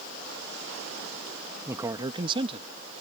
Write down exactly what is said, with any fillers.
McCarter consented.